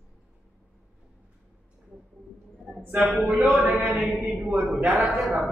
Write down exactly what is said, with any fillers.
sepuluh dengan negatif dua tu jaraknya berapa?